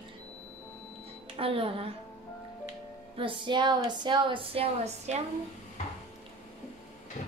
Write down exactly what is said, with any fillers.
Allora, passiamo, passiamo, passiamo, passiamo.